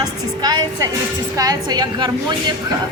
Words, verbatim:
Стискається і стискається, як гармонія.